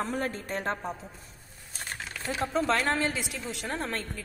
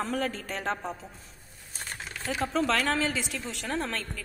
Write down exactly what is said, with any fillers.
நம்மள டீடைலா பார்ப்போம். அதுக்கு அப்புறம் பைனாமியல் டிஸ்ட்ரிபியூஷனை நம்ம இப்படி